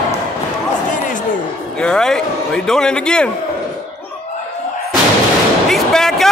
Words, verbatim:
Denny's move. All right, well, he's doing it again. He's back up.